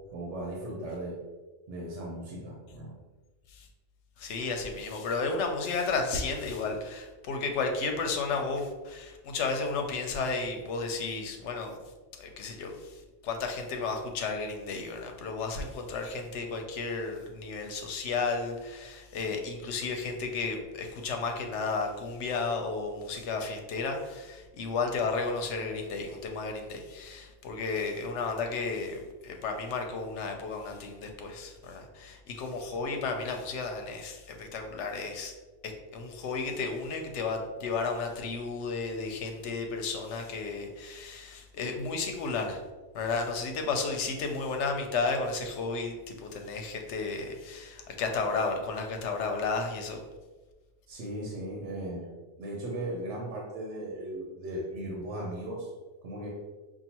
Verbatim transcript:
como para disfrutar de, de esa música, ¿no? Sí, así mismo, pero es una música que trasciende igual, porque cualquier persona, vos, muchas veces uno piensa y vos decís, bueno, eh, qué sé yo, cuánta gente me va a escuchar Green Day, ¿verdad? Pero vas a encontrar gente de cualquier nivel social, eh, inclusive gente que escucha más que nada cumbia o música fiestera, igual te va a reconocer Green Day, un tema de Green Day, porque es una banda que eh, para mí marcó una época, un antes y un después, ¿verdad? Y como hobby, para mí la música también es espectacular, es, es un hobby que te une, que te va a llevar a una tribu de, de gente, de personas que es muy singular, ¿verdad? No sé si te pasó, hiciste muy buenas amistades con ese hobby, tipo tenés gente que hasta ahora, con la que hasta ahora hablas y eso. Sí, sí, eh, de hecho que gran parte de, de mi grupo de amigos, como que